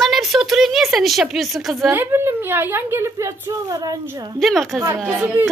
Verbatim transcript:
çocukların hepsi oturuyor. Niye sen iş yapıyorsun kızım? Ne bileyim ya. Yan gelip yatıyorlar anca. Değil mi kızım?